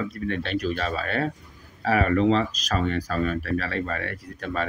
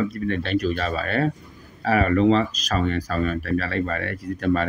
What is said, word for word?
ပြည်ပြည်တိုင်းကြိုကြပါတယ်အဲ့တော့လုံးဝရှောင်ရန်ဆောင်ရန်တင်ပြလိုက်ပါတယ်ကျေးဇူးတင်ပါတယ်